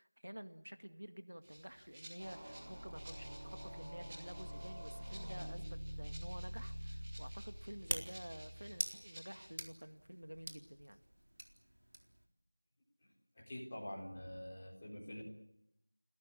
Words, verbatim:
أحيانًا بشكل كبير جدًا ما بتنجحش، لإن هي ممكن ما يكونش مخطط لإن هي يكون لها جزء تاني، بس الفيلم ده أثبت إن هو نجح، وأعتقد فيلم زي ده فعلًا يستحق النجاح لإنه كان فيلم جميل جدًا يعني. اكيد طبعا، آه، فيلم فيلم